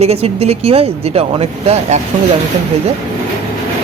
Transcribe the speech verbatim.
Acid দিলে কি হয়, যেটা অনেকটা একসঙ্গে জার্মিনেশন হয়ে যায়।